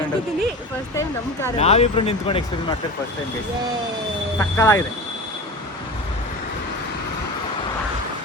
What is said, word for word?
First time ನಮ್ಮ car ನಾವಿಬ್ರು ನಿಂತ್ಕೊಂಡು ಎಕ್ಸ್ಪೀರಿಯನ್ಸ್ ಮಾಡ್ತೀವಿ ಫಸ್ಟ್ ಟೈಮ್. ಸಕ್ಕತ್ತಾಗಿದೆ.